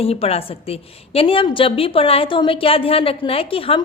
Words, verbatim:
नहीं पढ़ा सकते। यानी हम जब भी पढ़ाएं तो हमें क्या ध्यान रखना है कि हम